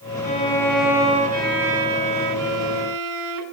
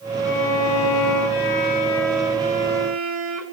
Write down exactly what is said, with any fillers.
(no speech)